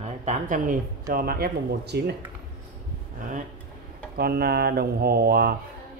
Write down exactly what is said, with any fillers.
Đấy, tám trăm nghìn cho mã F một một chín này. Đấy. Con đồng hồ